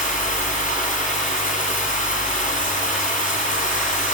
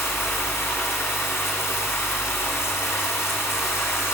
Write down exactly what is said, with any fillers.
(no speech)